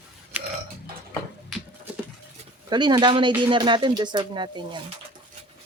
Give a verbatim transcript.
Actually, handa mo na yung dinner natin. Deserve natin yan.